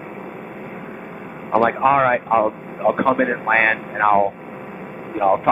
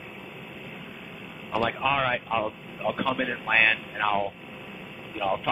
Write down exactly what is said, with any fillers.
I'm like, all right, I'll I'll come in and land, and I'll, you know, I'll talk